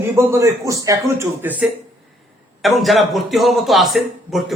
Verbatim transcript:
নিবন্ধনের কোর্স এখনো চলতেছে এবং যারা ভর্তি হওয়ার মতো আছেন ভর্তি